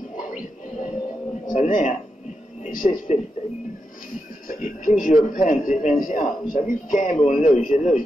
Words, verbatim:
So now, it says fifty. But it gives you a penalty if anything up. So if you gamble and lose, you lose.